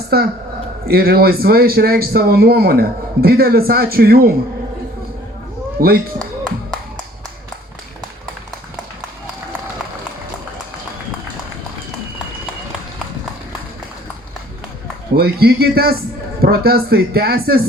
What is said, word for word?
ir laisvai išreikšti savo nuomonę. Didelis ačiū jum. Laik... Laikykitės, protestai tęsis.